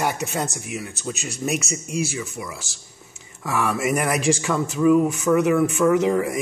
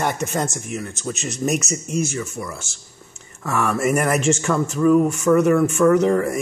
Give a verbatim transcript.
attack defensive units, which is makes it easier for us. Um, and then I just come through further and further.